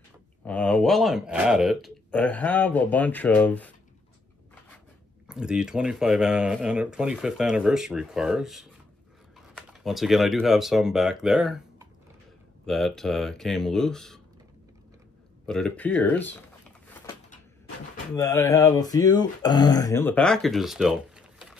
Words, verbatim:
Uh, while I'm at it, I have a bunch of the twenty-fifth anniversary cars. Once again, I do have some back there that uh, came loose, but it appears that I have a few uh, in the packages still.